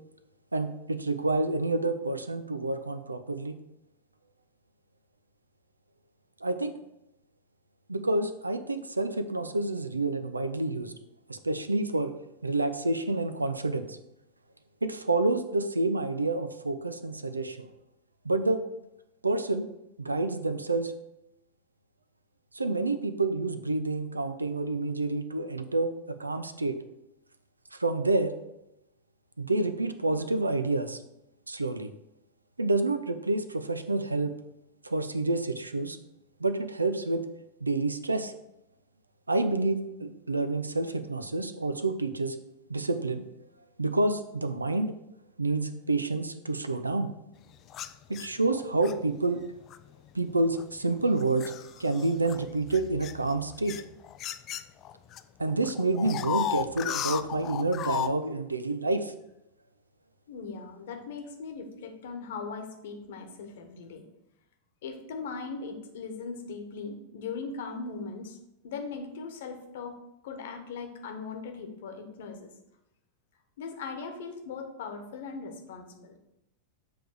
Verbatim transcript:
and it requires any other person to work on properly. I think because I think self hypnosis is real and widely used, especially for relaxation and confidence. It follows the same idea of focus and suggestion, but the person guides themselves. So many people use breathing, counting, or imagery to enter a calm state. From there, they repeat positive ideas slowly. It does not replace professional help for serious issues, but it helps with daily stress. I believe learning self hypnosis also teaches discipline because the mind needs patience to slow down. It shows how people people's simple words can be then repeated in a calm state. And this made me more careful about my inner dialogue in daily life. Yeah, that makes me reflect on how I speak myself every day. If the mind it listens deeply during calm moments, then negative self-talk could act like unwanted hypo- hypnosis. This idea feels both powerful and responsible.